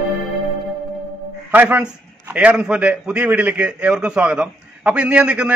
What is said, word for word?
Hi friends, A R ഇൻഫോന്റെ പുതിയ വീഡിയോയിലേക്ക് ഏവർക്കും സ്വാഗതം. അപ്പോൾ ഇന്ന് ഞാൻ നിൽക്കുന്നത്